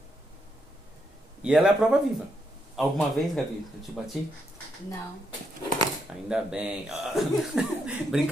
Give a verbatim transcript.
E ela é a prova viva. Alguma vez, Gabi, eu te bati? Não. Ainda bem. Brincadeira.